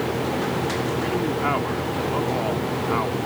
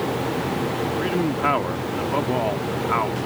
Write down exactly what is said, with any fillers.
Freedom and power, above all, power.